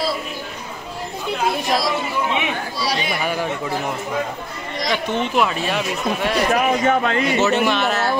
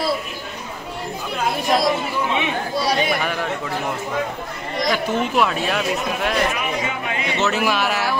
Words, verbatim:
एक बार रिकॉर्डिंग में तू तो हटिया रिकॉर्डिंग में आ रहा है।